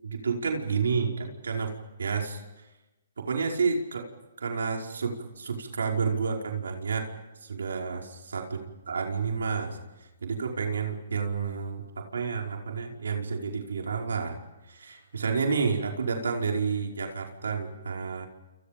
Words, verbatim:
Gitu kan gini kan karena ya s- pokoknya sih ke- karena sub- subscriber gua kan banyak sudah satu jutaan ini Mas. Jadi gue pengen yang apa ya apa nih yang bisa jadi viral lah. Misalnya nih aku datang dari Jakarta, eh,